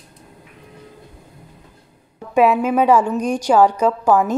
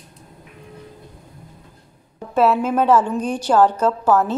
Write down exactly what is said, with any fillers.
Pan में मैं डालूंगी चार कप पानी।